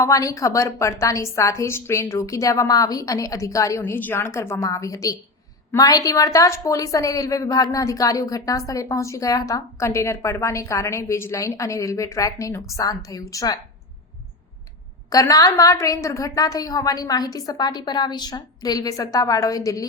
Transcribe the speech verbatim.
હોવાની ખબર પડતાની સાથે જ ટ્રેન રોકી દેવામાં આવી અને અધિકારીઓને જાણ કરવામાં આવી હતી। માહિતી મળતા જ પોલીસ અને રેલવે વિભાગના અધિકારીઓ ઘટના સ્થળે પહોંચી ગયા હતા। કન્ટેનર પડવાને કારણે વીજ લાઇન અને રેલવે ટ્રેકને નુકસાન થયું છે। કરનાલમાં ટ્રેન દુર્ઘટના થઈ હોવાની માહિતી સપાટી પર આવી છે। રેલવે સત્તાવાળાઓએ દિલ્હી